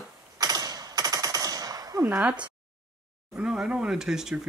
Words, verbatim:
I'm not. No, I don't want to taste your food.